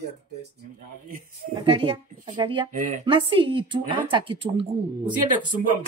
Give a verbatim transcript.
Angalia, angalia. Eh. Na si tu hata kitunguu. Usiende kusumbua